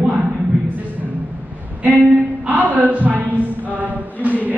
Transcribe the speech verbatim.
one and persistent. And other Chinese uh, using